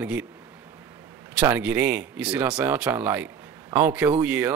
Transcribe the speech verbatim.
to get, trying to get in. You see yeah. what I'm saying? I'm trying to like, I don't care who you is.